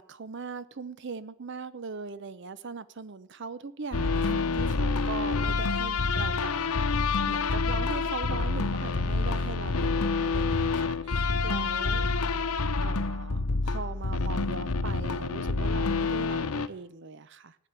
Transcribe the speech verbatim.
เขามาก ทุ่มเทมาก ๆ เลย อะไรอย่างเงี้ย สนับสนุนเขาทุกอย่าง ทั้ง ๆ ที่เขาก็ไม่ได้ให้เรา เหมือนกับเราให้เขา ร้อย หนึ่ง เขาอาจจะไม่ได้ให้เรา หนึ่งร้อย แล้ว เอ่อ พอมามองย้อนไป รู้สึกว่าเราไม่ได้รักตัวเองเลยอะค่ะ